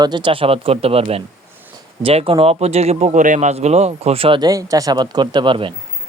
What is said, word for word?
সহজে চাষাবাদ করতে পারবেন। যে কোনো উপযোগী পুকুরে মাছগুলো খুব সহজেই চাষাবাদ করতে পারবেন।